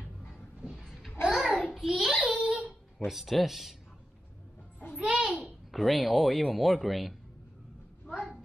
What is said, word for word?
Oh, green. What's this? Green. Green. Oh, even more green.